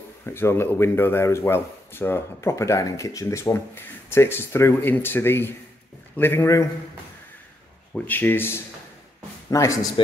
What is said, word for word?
its own little window there as well. So a proper dining kitchen, this one. Takes us through into the living room, which is nice and spacious.